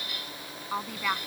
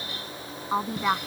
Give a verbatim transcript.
I'll be back.